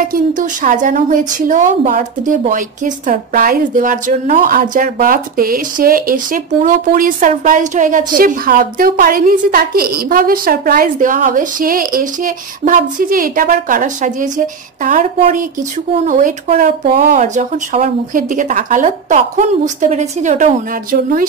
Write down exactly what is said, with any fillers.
কিন্তু সাজানো হয়েছিল বার্থডে বয়কে সারপ্রাইজ দেওয়ার জন্য। আর যার বার্থডে সে এসে পুরোপুরি সারপ্রাইজড হয়ে গেছে। সে ভাবতেও পারেনি যে তাকে এইভাবে সারপ্রাইজ দেওয়া হবে। সে এসে ভাবছে যে এটা আবার কারা সাজিয়েছে। তারপরে কিছুক্ষণ ওয়েট করার পর যখন সবার মুখের দিকে তাকালো তখন বুঝতে পেরেছি যে ওটা ওনার জন্যই